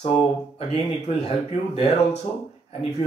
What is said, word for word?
So again, it will help you there also. And if you